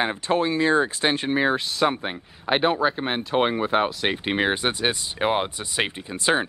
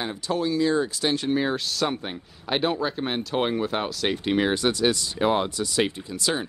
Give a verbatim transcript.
kind of towing mirror, extension mirror, something. I don't recommend towing without safety mirrors. It's, it's, well, it's a safety concern.